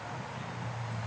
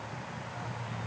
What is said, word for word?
(no speech)